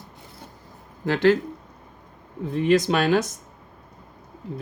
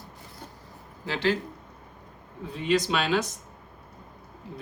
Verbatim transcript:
that is Vs minus